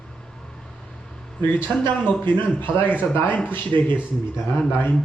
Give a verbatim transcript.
여기 천장 높이는 바닥에서 나인 푸시 되겠습니다. 나인